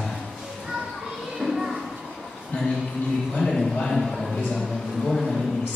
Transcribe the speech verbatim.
na nilikuwa na nyumbani kwa kuweza kuona na mimi